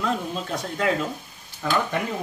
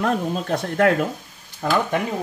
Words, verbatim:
ரொம்ப கச இதாகிடும். அதனால் தண்ணி